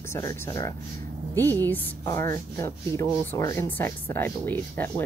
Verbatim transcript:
et cetera, et cetera. These are the beetles or insects that I believe that would